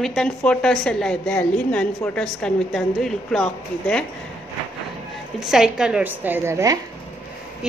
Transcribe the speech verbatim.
Vithan photos ಎಲ್ಲ ಇದೆ ಅಲ್ಲಿ. ನನ್ನ ಫೋಟೋಸ್ ಕನ್ವಿತಂದು ಇಲ್ಲಿ ಕ್ಲಾಕ್ ಇದೆ. ಇದು ಸೈಕಲ್ ಓಡಿಸ್ತಾ ಇದ್ದಾರೆ.